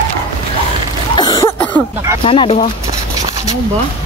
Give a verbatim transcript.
Sana doha. Mau ba?